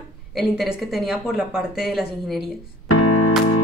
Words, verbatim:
el interés que tenía por la parte de las ingenierías.